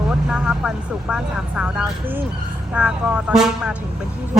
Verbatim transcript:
รถนะคะปันสุขบ้านสามสาวดาวซิ่งก็ตอนนี้มาถึงเป็นที่เรียบ